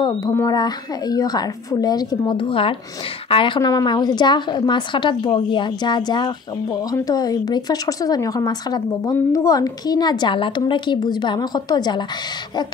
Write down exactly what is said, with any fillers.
ভমরা ইয়ে খার ফুলের কি মধু খার আর এখন আমার মা বলছে যা মাছ কাটাত ব গিয়া যা যা এখন তো ব্রেকফাস্ট করছো তো এখন মাছ কাটাত ব বন্ধুগণ কি না জ্বালা তোমরা কি বুঝবা আমার কত জ্বালা।